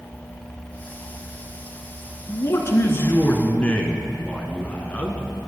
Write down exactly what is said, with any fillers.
What is your name, my lad?